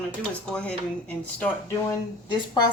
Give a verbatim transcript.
What I'm gonna do is go ahead and, and start doing this process.